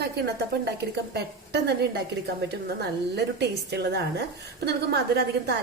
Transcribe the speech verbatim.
കിണ്ണത്തപ്പം ഉണ്ടാക്കിയെടുക്കാൻ പെട്ടെന്ന് തന്നെ ഉണ്ടാക്കിയെടുക്കാൻ പറ്റുന്ന നല്ലൊരു ടേസ്റ്റ് ഉള്ളതാണ്. അപ്പൊ നമുക്ക് മധുരം അധികം